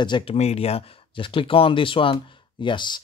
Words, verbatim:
Eject media. Just click on this one. Yes,